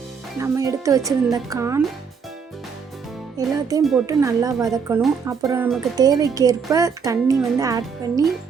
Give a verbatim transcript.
நம்ம எடுத்து வச்சுருந்த கார்ன் எல்லாத்தையும் போட்டு நல்லா வதக்கணும். அப்புறம் நமக்கு தேவைக்கேற்ப தண்ணி வந்து ஆட் பண்ணி